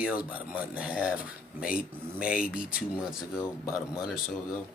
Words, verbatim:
About a month and a half, maybe maybe two months ago, about a month or so ago.